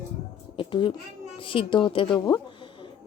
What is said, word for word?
একটু সিদ্ধ হতে দেবো।